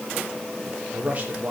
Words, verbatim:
I rushed it.